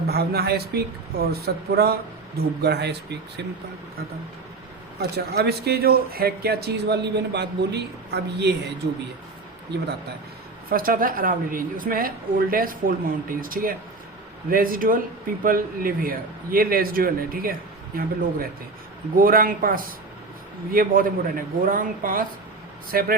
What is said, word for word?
भावना high speak और Satpura Dhupgarh high speak, simple खत्म। अच्छा, अब इसके जो है क्या चीज़ वाली मैंने बात बोली, अब ये है जो भी है ये बताता है। फर्स्ट आता है अरावली रेंज, उसमें है ओल्डेस्ट फोल्ड माउंटेन्स, ठीक है। रेजिडुअल पीपल लिव हेयर, ये रेजिडुअल है, ठीक है, यहाँ पे लोग रहते हैं। गोरांग पास, ये बहुत इंपॉर्टेंट है, गोरांग पास सेपरेट